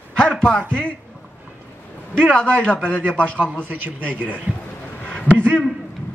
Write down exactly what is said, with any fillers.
Her parti bir adayla belediye başkanlığı seçimine girer. Bizim